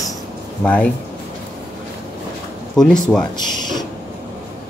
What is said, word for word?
my police watch.